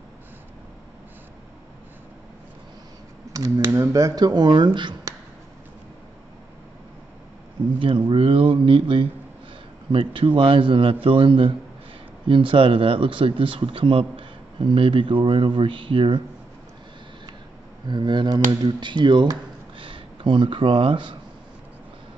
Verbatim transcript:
And then I'm back to orange. Again, real neatly make two lines, and I fill in the inside of that. Looks like this would come up and maybe go right over here. And then I'm going to do teal going across.